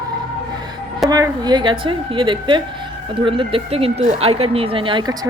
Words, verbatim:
আমার ইয়ে গেছে ইয়ে দেখতে ধুরন্ধর দেখতে, কিন্তু আই কার্ড নিয়ে যায়নি। I card